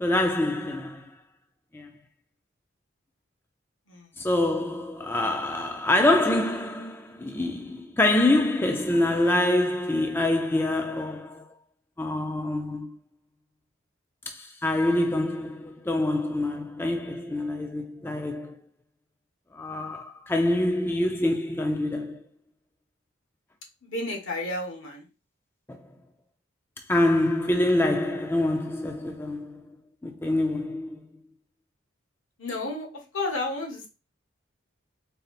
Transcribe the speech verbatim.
So that's it, you know. Yeah. So uh, I don't think can you personalize the idea of um I really don't don't want to marry. Can you personalize it? Like uh can you do you think you can do that? Being a career woman. And feeling like I don't want to settle down with anyone. No, of course I want to.